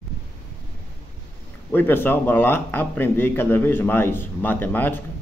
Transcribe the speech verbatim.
Oi pessoal, bora lá aprender cada vez mais matemática?